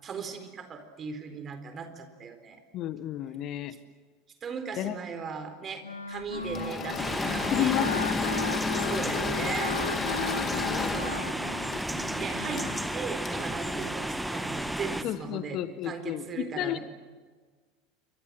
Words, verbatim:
楽しみ方っていう風になんかなっちゃったよね。うんうんね。一昔前はね、紙でね、出してたら、そうだよね。で、入って、今、全部スマホで完結するから。